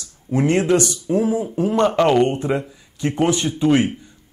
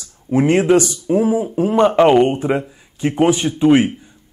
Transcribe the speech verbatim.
unidas uma, uma à outra, que constitui